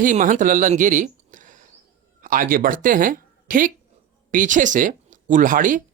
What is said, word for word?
ही महंत लल्लन गिरी आगे बढ़ते हैं, ठीक पीछे से कुल्हाड़ी